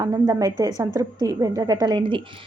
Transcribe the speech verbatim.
ఆనందం అయితే సంతృప్తి వెంటగట్టలేనిది.